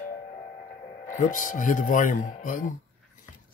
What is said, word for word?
Oops, I hit the volume button.